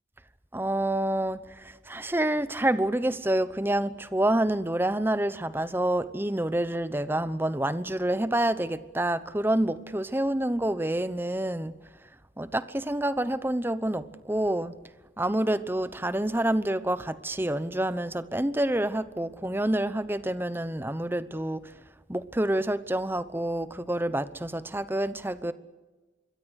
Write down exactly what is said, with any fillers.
어, 사실 잘 모르겠어요. 그냥 좋아하는 노래 하나를 잡아서 이 노래를 내가 한번 완주를 해봐야 되겠다. 그런 목표 세우는 거 외에는 어, 딱히 생각을 해본 적은 없고, 아무래도 다른 사람들과 같이 연주하면서 밴드를 하고 공연을 하게 되면은 아무래도 목표를 설정하고 그거를 맞춰서 차근차근